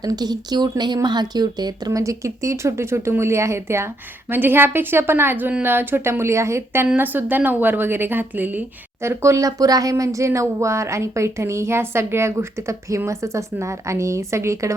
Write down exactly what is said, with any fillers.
कारण की ही क्यूट नाही, महा क्यूट आहे. तर म्हणजे किती छोटी छोटी मुली आहेत ह्या, म्हणजे ह्यापेक्षा पण अजून छोट्या मुली आहेत, त्यांनासुद्धा नऊवार वगैरे घातलेली. तर कोल्हापूर आहे म्हणजे नऊवार आणि पैठणी ह्या सगळ्या गोष्टी तर फेमसच असणार आणि सगळीकडे